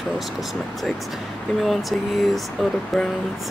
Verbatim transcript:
Cosmetics. You may want to use other brands